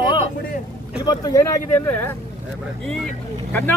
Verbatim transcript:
ಇವತ್ತು ಏನಾಗಿದೆ ಅಂದ್ರೆ ಈ ಕನ್ನಡ